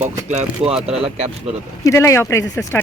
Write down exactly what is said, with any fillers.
Box clap ಆ ಥರ ಎಲ್ಲ ಕ್ಯಾಪ್ಸ್ ಬರುತ್ತೆ. ಇದೆಲ್ಲ ಯಾವ ಪ್ರೈಸಸ್ ಸ್ಟಾರ್ಟ್